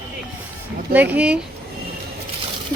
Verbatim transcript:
দেখি